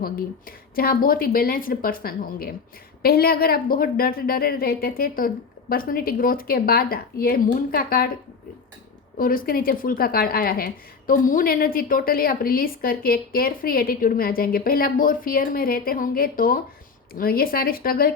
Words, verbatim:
होगी, जहाँ बहुत ही बैलेंस्ड पर्सन होंगे। पहले अगर आप बहुत डर डरे रहते थे तो पर्सनैलिटी ग्रोथ के बाद ये मून का कार्ड और उसके नीचे फूल का कार्ड आया है, तो मून एनर्जी टोटली आप रिलीज करके एक केयर फ्री एटीट्यूड में आ जाएंगे। पहले आप बहुत फियर में रहते होंगे तो ये सारे स्ट्रगल